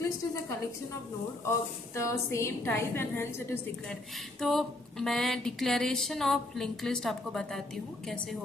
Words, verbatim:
List is a collection of node of the same type and hence it is declared. तो मैं declaration of linked list आपको बताती हूँ कैसे हो